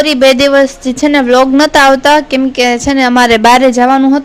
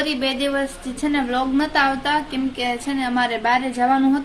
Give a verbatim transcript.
sorry બે દિવસથી છે ને વ્લોગ નહોતા આવતા કેમ કે છે ને અમારે બહાર જવાનું હતું